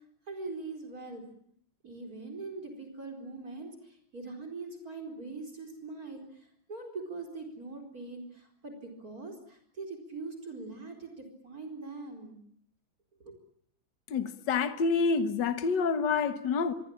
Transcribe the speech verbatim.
and release well. Even in difficult moments, Iranians find ways to smile, not because they ignore pain, but because they refuse to let it define them. Exactly, exactly, you're right. You know.